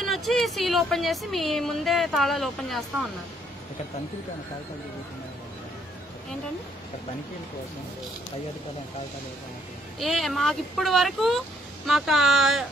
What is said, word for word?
వచ్చి seal open చేసి మీ ముందే తాళాలు ఓపెన్ చేస్తా ఉన్నారు. ఏంటండి ఏ మాకు ఇప్పటి వరకు మాకు